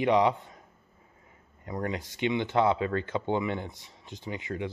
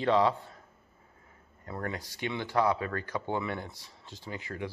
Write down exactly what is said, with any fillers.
heat off, and we're going to skim the top every couple of minutes just to make sure it doesn't